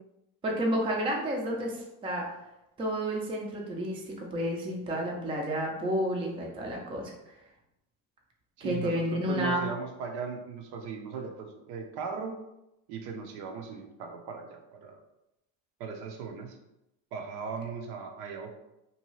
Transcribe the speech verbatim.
Porque en Boca Grande es donde está todo el centro turístico, pues, y toda la playa pública y toda la cosa, que Sí, te nosotros venden entonces nos una... íbamos para allá, nos conseguimos allá pues eh, carro y pues nos íbamos en el carro para allá, para, para esas zonas. Bajábamos a, ahí a Bogotá